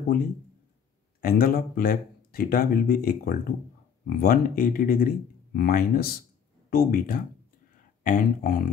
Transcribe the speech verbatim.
pulley, angle of flap theta will be equal to one hundred eighty degree minus two beta, and on